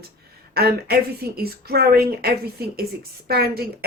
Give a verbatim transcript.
Um, everything is growing, everything is expanding,